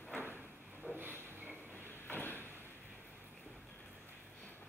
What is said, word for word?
(no speech)